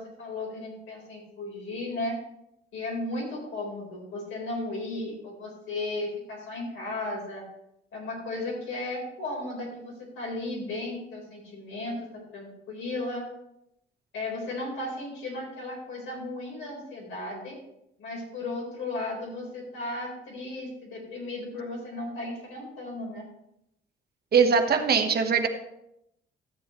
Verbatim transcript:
Você falou que a gente pensa em fugir, né? E é muito cômodo você não ir ou você ficar só em casa. É uma coisa que é cômoda, que você tá ali bem com seus sentimentos, tá tranquila. É, você não tá sentindo aquela coisa ruim da ansiedade, mas por outro lado você tá triste, deprimido por você não estar enfrentando, né? Exatamente, é verdade.